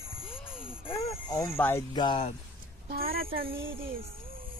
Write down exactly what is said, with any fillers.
Oh my God. Para, Tamires.